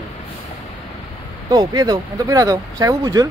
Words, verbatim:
Tuh, piye tuh? Entuk pira tuh? Sewu pujul?